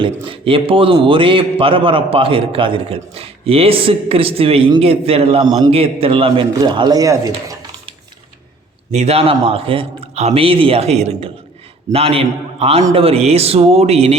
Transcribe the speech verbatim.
எப்போதும் ஒரே பரபரப்பாக இருக்காதீர்கள். இயேசு கிறிஸ்துவை இங்கே தேடலாம் அங்கே தேடலாம் என்று அலையாதீர்கள். நிதானமாக அமைதியாக இருங்கள். நான் என் ஆண்டவர் இயேசுவோடு இணை